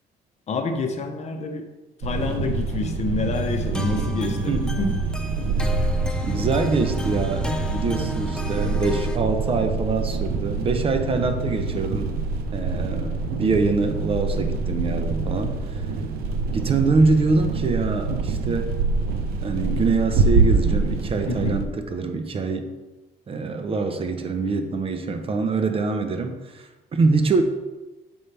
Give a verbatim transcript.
Abi geçenlerde bir Tayland'a gitmiştim. Neler yaşadım, nasıl geçti? Güzel geçti ya. Biliyorsun işte beş altı ay falan sürdü. beş ay Tayland'da geçirdim. Ee, bir ayını Laos'a gittim geldim falan. Gitmeden önce diyordum ki ya işte hani Güney Asya'yı gezeceğim. iki ay Tayland'da kalırım. iki ay e, Laos'a geçerim, Vietnam'a geçerim falan öyle devam ederim. Hiç o